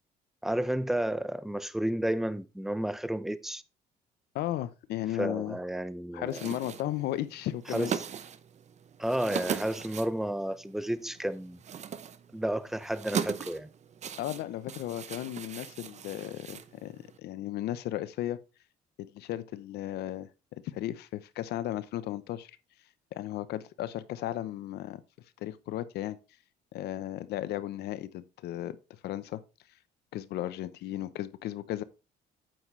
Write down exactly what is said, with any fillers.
عارف انت، مشهورين دايما ان هم اخرهم اتش. اه يعني هو فيعني حارس المرمى بتاعهم هو اتش وكمان. حارس اه يعني حارس المرمى سوبازيتش كان ده اكتر حد انا فاكره يعني. اه لا لو فاكر هو كمان من الناس ال- يعني من الناس الرئيسية اللي شالت ال- الفريق في في كأس العالم ألفين وتمنتاشر. يعني هو كان أشهر كأس عالم في في تاريخ كرواتيا يعني. آه، لا- لعبوا النهائي ضد ضد فرنسا، كسبوا الأرجنتين وكسبوا كسبوا كذا